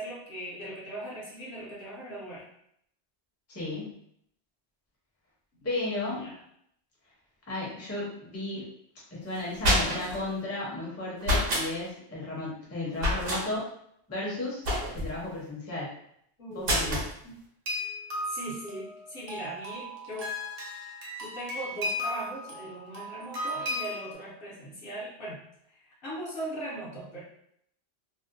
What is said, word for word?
lo que, de lo que te vas a recibir, de lo que te vas a graduar. Sí. Pero, ay, yo vi, estuve analizando una contra muy fuerte y es el, remoto, el trabajo remoto versus el trabajo presencial. Uh. Sí, sí, sí, mira, a mí, yo, yo tengo dos trabajos, el uno es remoto y el otro es presencial. Bueno, ambos son remotos, pero